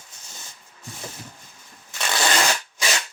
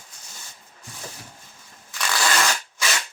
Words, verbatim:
(no speech)